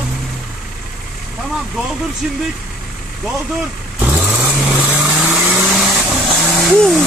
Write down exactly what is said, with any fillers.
Tamam, doldur şimdi. Doldur.